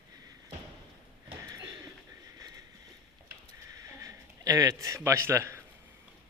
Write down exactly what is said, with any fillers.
Evet, başla.